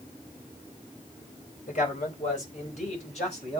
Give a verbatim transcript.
The government was indeed justly